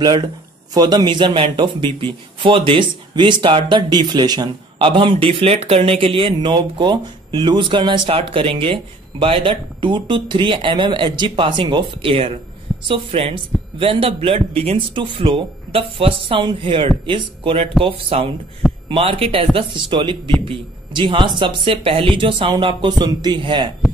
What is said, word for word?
blood for the measurement of B P. For this we start the deflation. अब हम deflate करने के लिए नोब को लूज करना स्टार्ट करेंगे by the two to three millimeters Hg passing of air. So friends, when the blood begins to flow, the first sound heard is Korotkov sound. Mark it as the systolic B P. जी हाँ, सबसे पहली जो sound आपको सुनती है